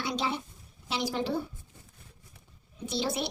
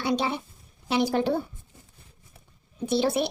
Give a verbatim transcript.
N क्या है, N equal to zero से